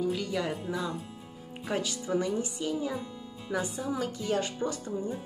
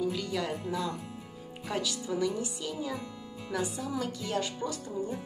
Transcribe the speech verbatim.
влияет на качество нанесения. На сам макияж просто мне